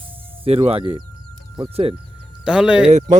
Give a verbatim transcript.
এরও আগে, বুঝছেন? তাহলে